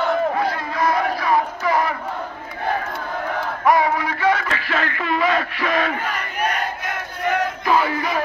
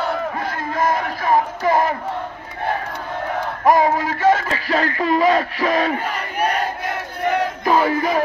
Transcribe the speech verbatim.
I want to get the election.